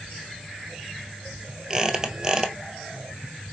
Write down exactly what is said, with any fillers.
(no speech)